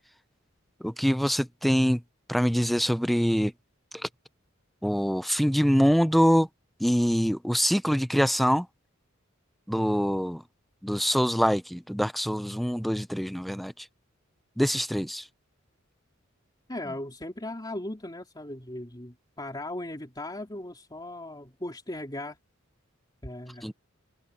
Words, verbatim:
O que você tem para me dizer sobre o fim de mundo e o ciclo de criação do, do Souls-like, do Dark Souls um, dois e três, na verdade? Desses três. É, eu- sempre a, a luta, né, sabe, de, de parar o inevitável ou só postergar